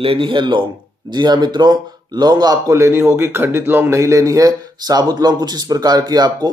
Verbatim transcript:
लेनी है लौंग। जी हाँ मित्रों, लौंग आपको लेनी होगी, खंडित लौंग नहीं लेनी है। साबुत लौंग कुछ इस प्रकार की आपको